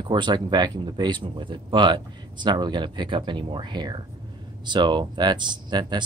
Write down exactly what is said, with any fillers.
Of course, I can vacuum the basement with it, but it's not really going to pick up any more hair. So that's that. That's